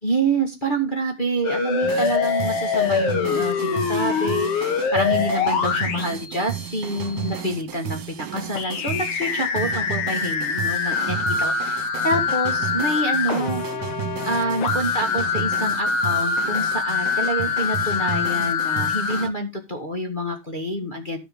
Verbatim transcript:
Yes, parang grabe alam mo yung talagang masasama yung mga sinasabi, parang hindi naman daw siya mahal ni Justin, napilitan ng pinakasalan. So nag-search ako tungkol kay Hailey 'no na nakikita ko. Tapos may ano, ah, napunta ako sa isang account kung saan talagang pinatunayan na hindi naman totoo yung mga claim again